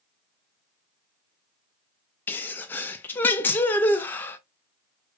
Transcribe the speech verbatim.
Mentira!